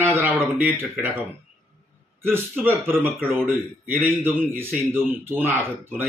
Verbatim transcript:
திராவிட முன்னேற்ற கழகம் கிறிஸ்துவ பெருமக்களோடு இணைந்தும் இசைந்தும் தூணாக துணை